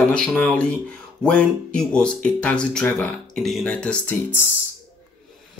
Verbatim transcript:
internationally when he was a taxi driver in the United States.